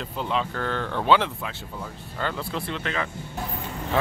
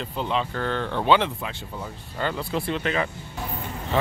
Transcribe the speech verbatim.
Foot Locker, or one of the flagship Foot Lockers. All right, let's go see what they got.